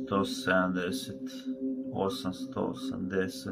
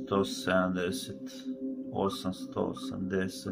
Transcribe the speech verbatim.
sto sedamdeset, osamsto osamdeset.